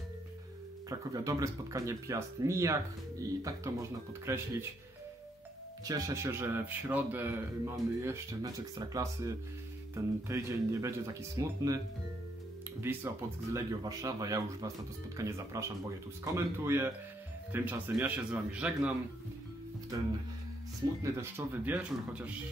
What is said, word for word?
Cracovia dobre spotkanie, Piast nijak i tak to można podkreślić. Cieszę się, że w środę mamy jeszcze mecz Ekstraklasy. Ten tydzień nie będzie taki smutny. Wisła Płock z Legią Warszawa. Ja już Was na to spotkanie zapraszam, bo je tu skomentuję. Tymczasem ja się z Wami żegnam w ten smutny, deszczowy wieczór, chociaż